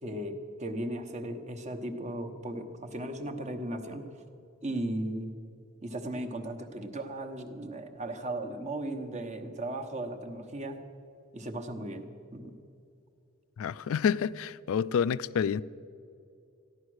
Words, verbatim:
que, que viene a hacer ese tipo, porque al final es una peregrinación y, y estás también en contacto espiritual, eh, alejado del móvil, del trabajo, de la tecnología y se pasa muy bien. Wow. Wow, toda una experiencia.